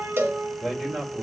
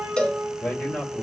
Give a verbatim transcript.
Wij doen not